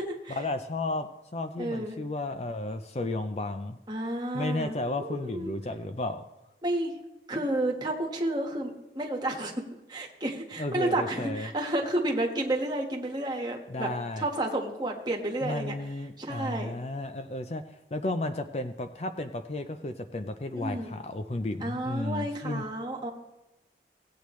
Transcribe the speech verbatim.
บัสอะชอบชอบที่มันชื่อเออว่าเอ่อโซยองบังอ่ไม่แน่าใจว่าคุณบิ่มรู้จักหรือเปล่าไม่คือถ้าพวกชื่อก็คือไม่รู้จัก โอ ไม่เครู้จัก โอเค เออคือบิ่มแบบกินไปเรื่อยกินไปเรื่อยได้แบบชอบสะสมขวดเปลี่ยนไปเรื่อยอะไรมันเงี้ยใช่อ่าเออเออใช่แล้วก็มันจะเป็นประถ้าเป็นประเภทก็คือจะเป็นประเภทอืไวน์มขาวคุณบิ่มอ๋ออืมไวน์ที่ ขาวอ๋อ